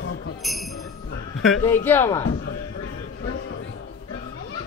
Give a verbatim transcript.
じゃあ行けよお前。